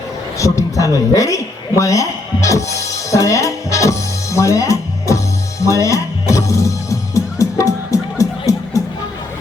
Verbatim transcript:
Shooting चालू आहे. Ready? मळ्या तळ्या मळ्या मळ्या